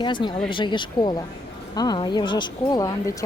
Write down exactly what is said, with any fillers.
Але вже є школа. А, є вже школа, дитяча.